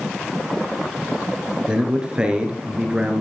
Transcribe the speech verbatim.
Then it would fade and be drowned